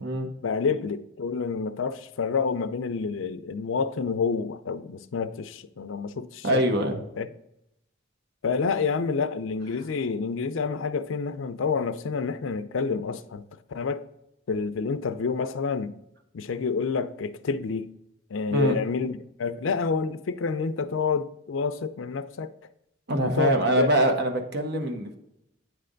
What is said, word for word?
مم. بقلبلك تقول له إن ما تعرفش تفرقوا ما بين ال- المواطن وهو، لو ما سمعتش، لو ما شفتش ايوه شكله. ايوه. فلا يا عم، لا، الانجليزي الانجليزي اهم حاجه فيه ان احنا نطور نفسنا، ان احنا نتكلم اصلا. خلي بالك في, ال... في الانترفيو مثلا مش هيجي يقول لك اكتب لي، آه، امم اعمل لي. لا، هو الفكره ان انت تقعد واثق من نفسك انا فاهم. وتقعد انا تجاوب. بقى انا بتكلم ان